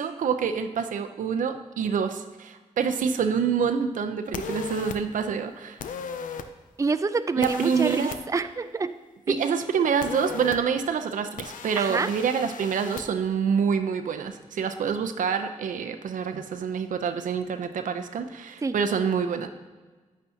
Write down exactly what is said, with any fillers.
como que El Paseo uno y dos. Pero sí, son un montón de películas esas del Paseo. Y eso es lo que me da mucha risa. Sí, esas primeras dos, bueno, no me he visto las otras tres, pero ¿Ah? yo diría que las primeras dos son muy, muy buenas. Si las puedes buscar, eh, pues ahora que estás en México, tal vez en internet te aparezcan, sí. pero son muy buenas.